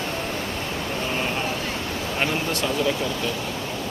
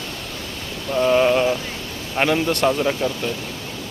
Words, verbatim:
आनंद साजरा करतात.